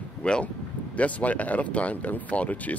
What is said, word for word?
Well, that's why ahead of time then thought that she's